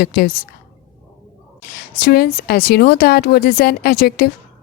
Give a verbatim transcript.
Adjectives. Students, as you know that what is an adjective?